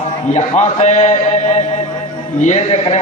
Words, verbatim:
यहाँ से ये देखने